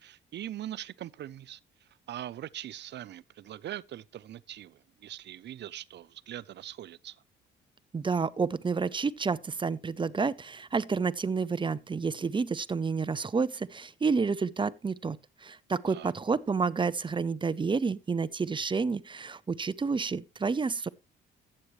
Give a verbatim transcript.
И мы нашли компромисс. А врачи сами предлагают альтернативы, если видят, что взгляды расходятся. Да, опытные врачи часто сами предлагают альтернативные варианты, если видят, что мнение расходится или результат не тот. Такой Так. подход помогает сохранить доверие и найти решение, учитывающее твои особенности.